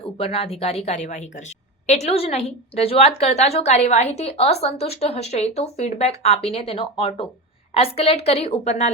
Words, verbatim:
ઉપરના અધિકારી કાર્યવાહી કરશે। એટલું જ નહીં, રજૂઆત કરતા જો કાર્યવાહીથી અસંતુષ્ટ હશે તો ફીડબેક આપીને તેનો ઓટો એસ્કેલેટ કરી ઉપરના